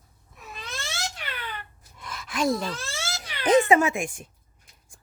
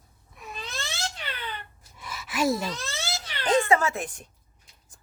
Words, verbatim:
Hello. Ei sitä Matessi.